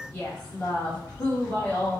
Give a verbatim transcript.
Yes, love. Who by all